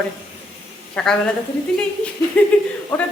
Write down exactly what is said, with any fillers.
সকালবেলা তো রীতি নেই ওটা